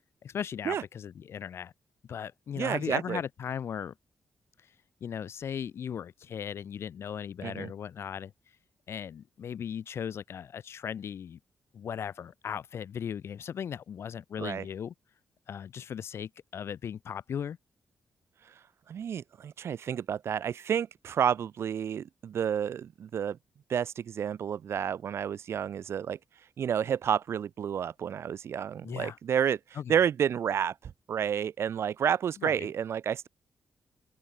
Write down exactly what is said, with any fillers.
especially now yeah. because of the internet. But, you know, yeah, have exactly. you ever had a time where, you know, say you were a kid and you didn't know any better mm-hmm. or whatnot, and, and maybe you chose like a, a trendy whatever outfit video game, something that wasn't really right. you, uh, just for the sake of it being popular? Let me let me try to think about that. I think probably the the best example of that when I was young is that, like, you know, hip hop really blew up when I was young. Yeah. Like there had, okay. there had been rap, right? And like rap was great, right. and like I st-